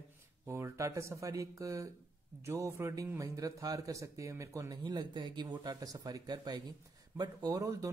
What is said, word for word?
और टाटा सफारी एक जो ऑफ रोडिंग महिंद्रा थार कर सकती है, मेरे को नहीं लगता है कि वो टाटा सफारी कर पाएगी। But overall